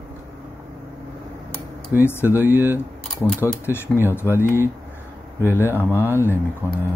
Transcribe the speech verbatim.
تو این صدای کنتاکتش میاد ولی رله عمل نمیکنه.